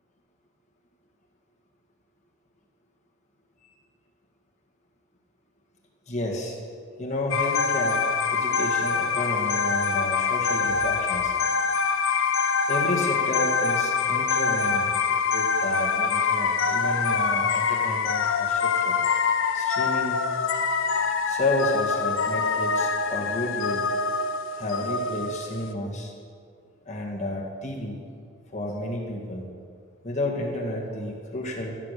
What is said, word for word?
Yes, you know, healthcare, education, economy, and uh, social interactions. Every sector is intertwined with uh, the internet. Even uh, entertainment has shifted. Streaming services like Netflix or YouTube have replaced cinemas and uh, T V for many people. Without internet, the crucial